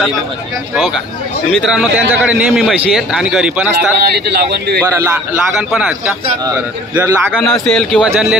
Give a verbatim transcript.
हो का मित्रांनो, त्यांच्याकडे नेहमी म्हशी आहेत आणि घरी पण असतात. बरं, लागण पण आहेत का? बरं, जर लागण असेल किंवा जनले